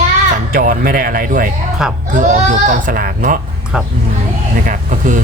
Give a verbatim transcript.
สัญจรไม่ได้อะไรด้วยครับคือออกอยู่กองสลากเนาะครับนะครับก็คือ